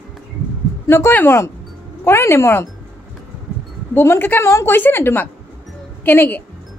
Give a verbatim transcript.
নকৰে মৰম কৰে নে মৰম বুমন কাকাই মৰম কৰিছে নে তোমাক কেনেকে